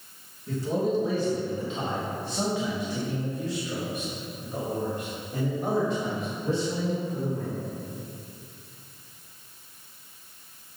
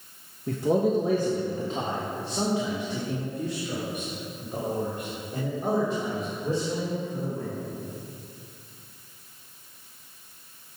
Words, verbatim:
We floated lazily with the tide, sometimes taking a few strokes with the oars, and at other times whistling for the wind.